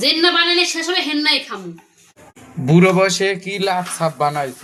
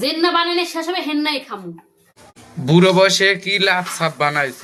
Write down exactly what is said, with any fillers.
যেন না বানাইলে শেষ হবে হেন নাই খামু বুড়ো বয়সে কি লাভ সাপ বানাইছে।